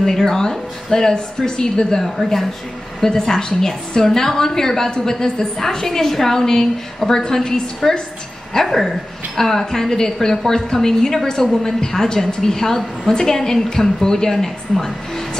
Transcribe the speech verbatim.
later on. Let us proceed with the organ with the sashing. Yes. So now on, we are about to witness the sashing and crowning of our country's first ever uh, candidate for the forthcoming Universal Woman Pageant to be held once again in Cambodia next month. So